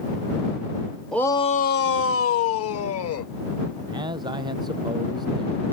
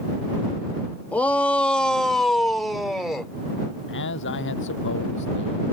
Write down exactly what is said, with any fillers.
Oh! As I had supposed,